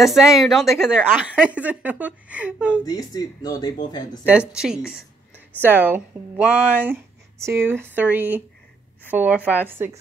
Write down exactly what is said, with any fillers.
The same, don't they? Because their eyes. No, these two, no, they both have the same. That's cheeks. cheeks. So, one, two, three, four, five, six.